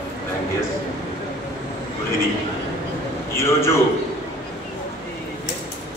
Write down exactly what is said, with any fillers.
ఈరోజు